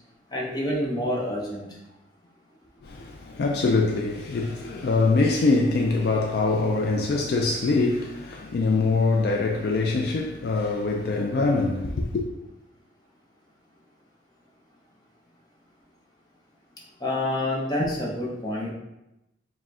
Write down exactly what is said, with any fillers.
and even more urgent. Absolutely. It uh, makes me think about how our ancestors lived in a more direct relationship uh, with the environment. Uh, that's a good point.